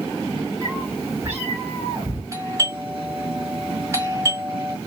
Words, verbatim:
(no speech)